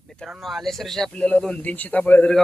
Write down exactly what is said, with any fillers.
मित्रांनो, आले सरशी आपल्याला दोन तीन सीताफळ